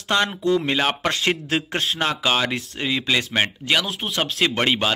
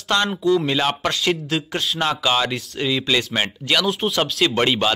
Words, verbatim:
स्थान को मिला प्रसिद्ध कृष्णा का रिप्लेसमेंट। जी दोस्तों सबसे बड़ी बात